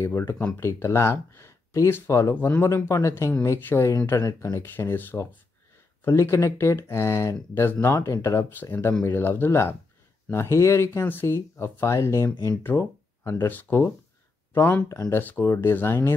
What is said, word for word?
able to complete the lab. Please follow. One more important thing, make sure your internet connection is off, fully connected and does not interrupt in the middle of the lab. Now here you can see a file name intro underscore prompt underscore design is